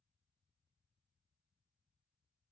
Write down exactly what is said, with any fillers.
(no speech)